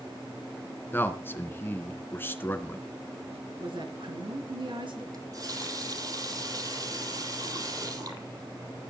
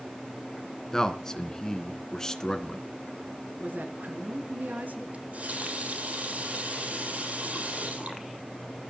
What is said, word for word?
Alice and he were struggling. Was that criminal in the eyes of